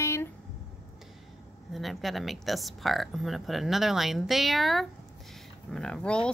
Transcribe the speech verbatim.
And then I've got to make this part. I'm going to put another line there. I'm going to roll